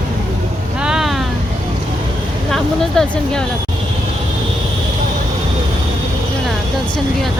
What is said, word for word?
हा लांबूनच दर्शन घ्यावं लागतं. चला दर्शन घेऊया.